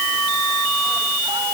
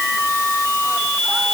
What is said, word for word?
(no speech)